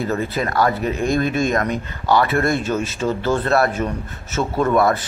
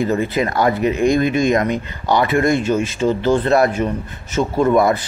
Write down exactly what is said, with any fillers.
ধরেছেন। আজকের এই ভিডিওয়ে আমি আঠেরোই জ্যৈষ্ঠ দোসরা জুন শুক্রবার